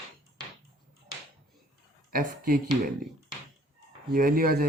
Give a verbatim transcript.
F के की value, ये वैल्यू आ जाएगी